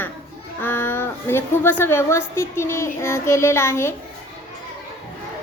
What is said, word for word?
म्हणजे खूप असं व्यवस्थित तिने केलेलं आहे.